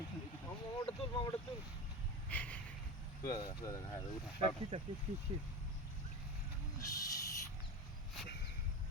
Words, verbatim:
মামাটা তুল মামাটা তুল তুই তুই হ্যাঁ উঠা খিচ খিচ খিচ